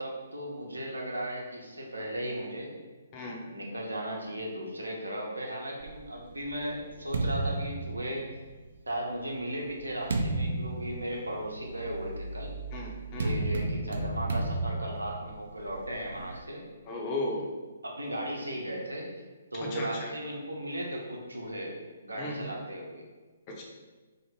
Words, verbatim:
तब तो मुझे लग रहा है कि इससे पहले ही मुझे हम्म। निकल जाना चाहिए दूसरे ग्रह पे। हालांकि अब भी मैं सोच रहा था कि चूहे शायद मुझे मिले भी थे रास्ते में, क्योंकि मेरे पड़ोसी गए हुए थे कल हम्म। हम्म। ये कि चंद्रमा का सफर कल रात में होकर लौटे हैं वहां से, ओहो। अपनी गाड़ी से ही गए थे। तो अच्छा अच्छा। रास्ते में इनको मिले थे कुछ चूहे गाड़ी हम्म। चलाते हुए। अच्छा।